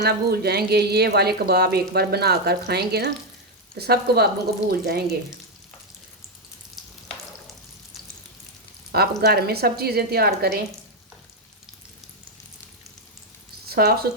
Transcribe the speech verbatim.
ना भूल जाएंगे। ये वाले कबाब एक बार बनाकर खाएंगे ना तो सब कबाबों को भूल जाएंगे। आप घर में सब चीज़ें तैयार करें, साफ़ सुथरा